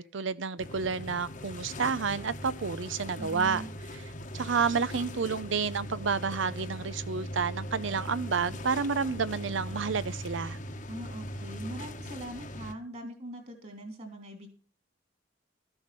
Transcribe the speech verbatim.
tulad ng regular na kumustahan at papuri sa nagawa. Tsaka malaking tulong din ang pagbabahagi ng resulta ng kanilang ambag para maramdaman nilang mahalaga sila. Ah, okey. Maraming salamat ha, ang dami kong natutunan sa mga ibi